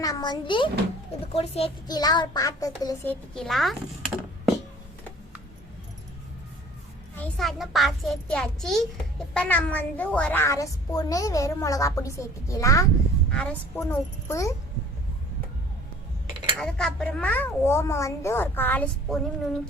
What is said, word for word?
நம்ம வந்து இது கூட சேர்த்துக்கலாம், ஒரு பாத்திரத்துல சேர்த்துக்கலாம். நைஸான பாத்து சேர்த்தியாச்சு. இப்போ நம்ம வந்து ஒரு அரை ஸ்பூனு வெறும் மிளகா பொடி சேர்த்துக்கலாம், அரை ஸ்பூன் உப்பு, அதுக்கப்புறமா ஓமம் வந்து ஒரு கால் ஸ்பூனு நுணுக்கி